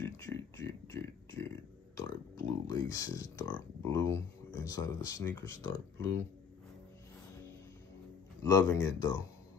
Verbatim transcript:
Dark blue laces, dark blue. Inside of the sneakers, dark blue. Loving it though.